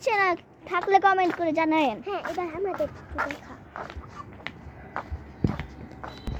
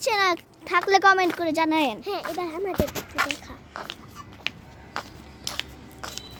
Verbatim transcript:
চেনা থাকলে কমেন্ট করে জানাবেন। হ্যাঁ, এবার আমাদের দেখা